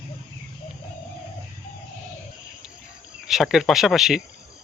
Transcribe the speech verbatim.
শাকের পাশাপাশি